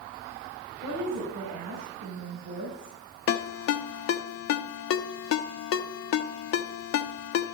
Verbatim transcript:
What is it? They asked in those words.